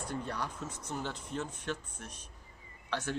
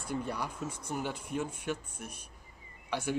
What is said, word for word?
Dem Jahr fünfzehnhundertvierundvierzig, als er